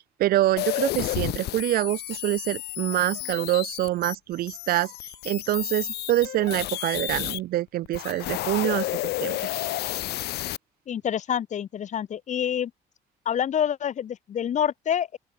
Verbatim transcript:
Pero yo creo que sí, entre julio y agosto suele ser más caluroso, más turistas, entonces puede ser en la época de verano, de que empieza desde junio hasta septiembre. Interesante, interesante. Y hablando de- de- del norte,